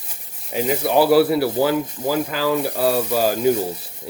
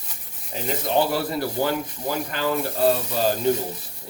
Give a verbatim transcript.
And this all goes into one one pound of uh, noodles.